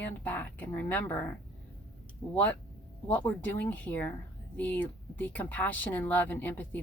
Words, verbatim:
Stand back and remember what what we're doing here, the the compassion and love and empathy